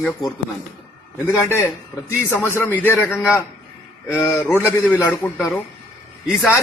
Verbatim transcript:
కోరుతున్నాను. ఎందుకంటే ప్రతి సంవత్సరం ఇదే రకంగా రోడ్ల మీద వీళ్ళు అడుకుంటున్నారు. ఈసారి